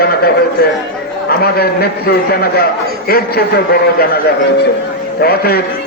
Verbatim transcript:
জানাজা হয়েছে, আমাদের নেত্রী জানাজা এর চেয়ে বড় জানাজা হয়েছে। অতএব